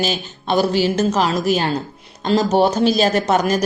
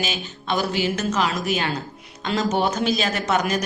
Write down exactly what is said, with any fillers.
അവർ വീണ്ടും കാണുകയാണ്. അന്ന് ബോധമില്ലാതെ പറഞ്ഞത്